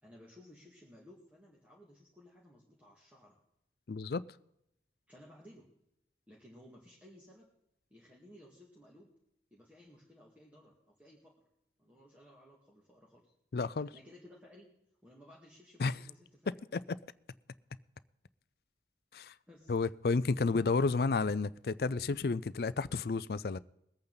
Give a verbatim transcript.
انا بشوف الشبشب مقلوب، فانا متعود اشوف كل حاجه مظبوطه على الشعره، بالظبط. فانا بعدله. لكن هو مفيش اي سبب يخليني لو سبته مقلوب يبقى في اي مشكله او في اي ضرر او في اي فقر. الموضوع ملوش اي علاقه بالفقر خالص. لا خالص. انا كده كده فقري، ولما بعد الشبشب برضه ما زلت فقري. بس هو هو يمكن كانوا بيدوروا زمان على انك ت- تعدل الشبشب، يمكن تلاقي تحته فلوس مثلا.